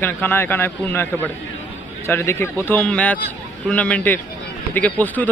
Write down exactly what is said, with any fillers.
কানায় কানায় পূর্ণ একেবারে। চারিদিকে প্রথম ম্যাচ টুর্নামেন্টের এদিকে প্রস্তুত